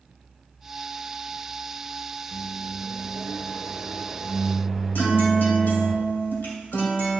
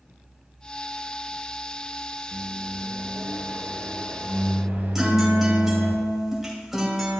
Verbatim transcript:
(no speech)